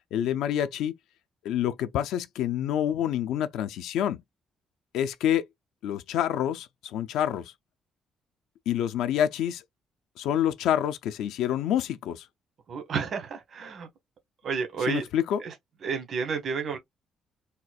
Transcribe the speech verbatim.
El de mariachi, lo que pasa es que no hubo ninguna transición. Es que los charros son charros y los mariachis son los charros que se hicieron músicos. Uh, oye, ¿Sí me oye, explico? es entiendo, entiendo com